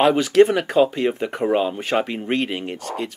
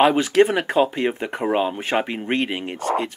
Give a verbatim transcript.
I was given a copy of the Quran, which I've been reading. It's it's